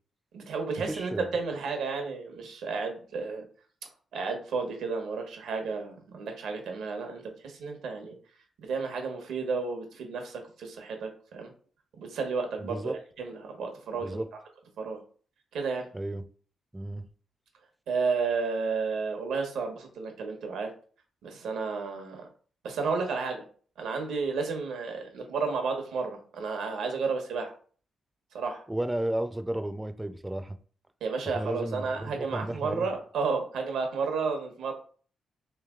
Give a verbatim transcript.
بتح ما وبتحس إن فيش أنت بتعمل حاجة يعني مش قاعد قاعد فاضي كده ما وراكش حاجة، ما عندكش حاجة تعملها، لأ أنت بتحس إن أنت يعني بتعمل حاجة مفيدة وبتفيد نَفْسك وبتفيد صحتك فاهم، وبتسلي وقتك برضه يعني بالضبط، تملى وقت فراغ زي ما أنت بالضبط. عندك وقت فراغ، كده يعني. أيوه. إمم. آآ والله يا اسطى اتبسطت إن أنا اتكلمت معاك، بس أنا بس أنا هاقول لك على حاجة، أنا عندي لازم نتمرّن مع بعض في مرّة، أنا عايز أجرّب السباحة بصراحة. وأنا عاوز أجرّب المواي تاي بصراحة، يا باشا إحنا خلاص لازم أنا هاجي نروح معاك ونحاول. مرّة آه، هاجي معاك مرّة نتمر